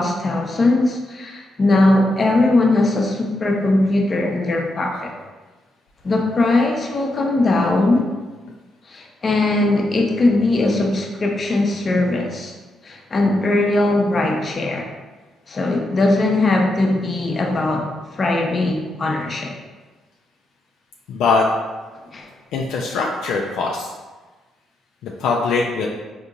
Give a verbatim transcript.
thousands, now everyone has a supercomputer in their pocket. The price will come down, and it could be a subscription service, an aerial ride share. So it doesn't have to be about private ownership. But infrastructure costs, the public will